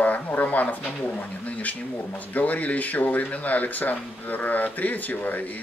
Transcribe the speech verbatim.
Ну, романов на Мурмане, нынешний Мурманск, говорили еще во времена Александра Третьего, и